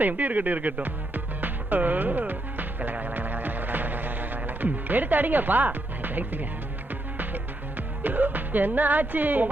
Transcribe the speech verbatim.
இருக்கட்டும் இருக்கட்டும் எடுத்து அடிங்கப்பா. என்ன ஆச்சு?